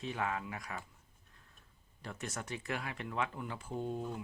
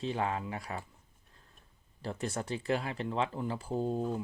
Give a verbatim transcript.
ที่ร้านนะครับเดี๋ยวติดสติกเกอร์ให้เป็นวัดอุณหภูมิ